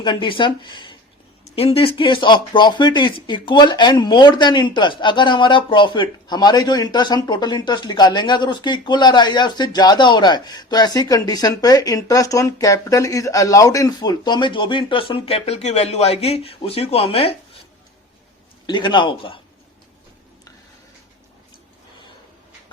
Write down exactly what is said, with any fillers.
Condition in this case of profit is equal and more than interest. अगर हमारा profit हमारे जो interest हम टोटल इंटरेस्ट निकालेंगे अगर उसके इक्वल आ रहा है या उससे ज्यादा हो रहा है तो ऐसी कंडीशन पे interest on capital is allowed in full. तो हमें जो भी इंटरेस्ट ऑन कैपिटल की वैल्यू आएगी उसी को हमें लिखना होगा।